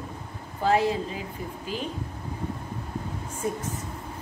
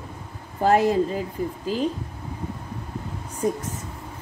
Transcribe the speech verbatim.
five hundred fifty-six.